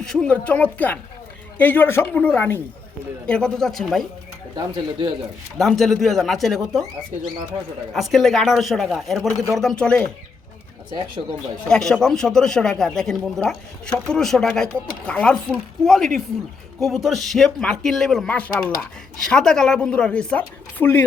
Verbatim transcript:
সুন্দর চমৎকার। এই জোড়া সম্পূর্ণ রানিং। এর কত যাচ্ছেন ভাই? দাম চাইলে দুই হাজার। দাম চাইলে দুই হাজার, না চাইলে কত? আজকের জন্য আঠারোশো টাকা। আজকের লেগে আঠারোশো টাকা। এরপরে কি দরদাম চলে? আচ্ছা একশো কম ভাই, একশো কম সতেরোশো টাকা। দেখেন বন্ধুরা সতেরোশো টাকায় কত কালারফুল কোয়ালিটি ফুল কবুতর, শেপ মার্কিন লেভেল, মাশাআল্লাহ। সাদা কালার বন্ধুরা রেসার ফুললি